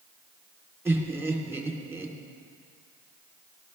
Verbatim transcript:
(no speech)